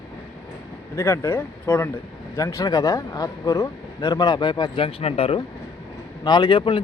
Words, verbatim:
ఎందుకంటే చూడండి జంక్షన్ కదా, ఆత్మకూరు నిర్మల బైపాస్ జంక్షన్ అంటారు. నాలుగేపుల